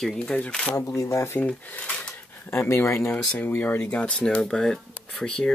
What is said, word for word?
You guys are probably laughing at me right now saying we already got snow, but for here